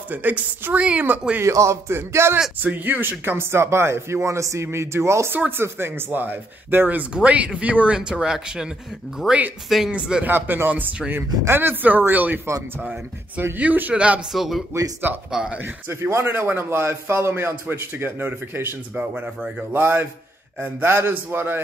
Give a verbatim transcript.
often. Extremely often. Get it? So you should come stop by if you want to see me do all sorts of things live. There is great viewer interaction, great things that happen on stream, and it's a really fun time. So you should absolutely stop by. So if you want to know when I'm live, follow me on Twitch to get notifications about whenever I go live. And that is what I